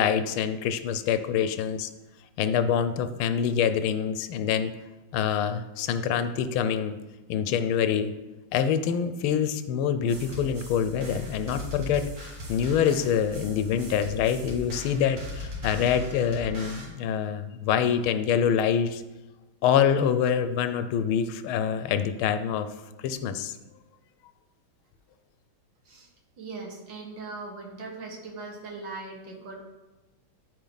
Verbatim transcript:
lights and Christmas decorations and the warmth of family gatherings, and then uh, Sankranti coming in January. Everything feels more beautiful in cold weather. And not forget, New Year is uh, in the winters, right? You see that uh, red uh, and uh, white and yellow lights all over one or two weeks uh, at the time of Christmas. Yes, and uh, winter festivals, the light, decor